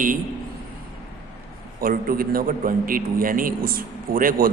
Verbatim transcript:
और टू कितना होगा ट्वेंटी टू, यानी उस पूरे गोदाम